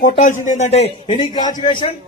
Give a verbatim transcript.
కొట్టాల్సింది ఏంటంటే any graduation